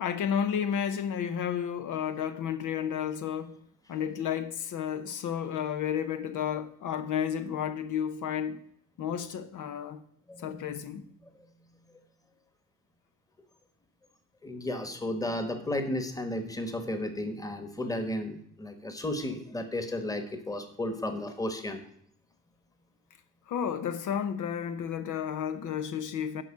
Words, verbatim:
I can only imagine you have you uh, documentary and also and it likes uh, so uh, very bit to the organized. What did you find most uh, surprising? Yeah, so the the politeness and the efficiency of everything, and food again, like a sushi that tasted like it was pulled from the ocean. Oh, that sound drive into that uh, hug uh, sushi.